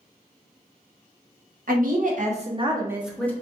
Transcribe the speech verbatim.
I mean it as synonymous with